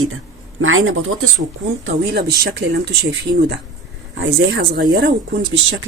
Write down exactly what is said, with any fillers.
كده. معانا بطاطس وتكون طويله بالشكل اللي انتوا شايفينه ده، عايزاها صغيره وتكون بالشكل